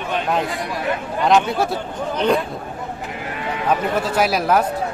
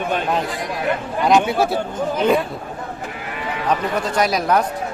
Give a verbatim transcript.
বাইশ। আর আপনি কত আপনি কত চাইলেন লাস্ট?